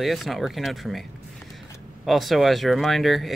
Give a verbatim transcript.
It's not working out for me. Also, as a reminder,